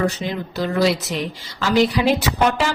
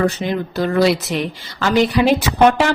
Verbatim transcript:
প্রশ্নের উত্তর রয়েছে। আমি এখানে ছটা